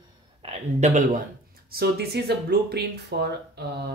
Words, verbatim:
and double one. So this is a blueprint for uh,